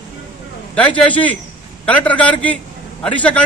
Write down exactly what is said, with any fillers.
దయచేసి కలెక్టర్ గారికి అడిషనల్